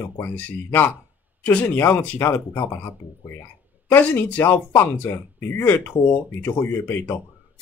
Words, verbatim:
有关系，那就是你要用其他的股票把它补回来。但是你只要放着，你越拖你就会越被动。